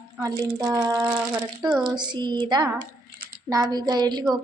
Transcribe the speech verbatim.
ಅಲ್ಲಿಂದ ಹೊರಟು ಸೀದಾ ನಾವೀಗ ಎಲ್ಲಿಗೆ ಹೋಗ್ತಾ